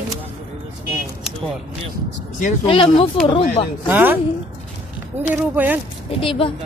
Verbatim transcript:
Sport. Alam mo po, ruba. Ha? Hindi ruba yan. Hindi ba?